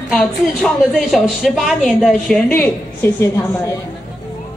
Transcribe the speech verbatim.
呃自创的这首十八年的旋律，谢谢他们。